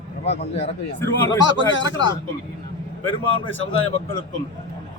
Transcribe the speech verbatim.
சிறுபான்மை பெரும்பான்மை சமுதாய மக்களுக்கும்